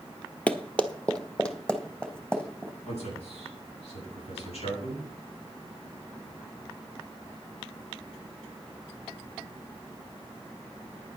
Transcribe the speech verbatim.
Nonsense, said Professor sharply.